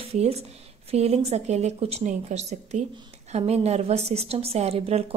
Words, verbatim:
feels, feelings अकेले कुछ नहीं कर सकती, हमें नर्वस सिस्टम, सेरेब्रल